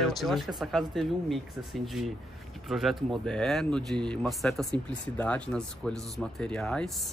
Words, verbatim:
Eu, eu acho que essa casa teve um mix assim de, de projeto moderno, de uma certa simplicidade nas escolhas dos materiais.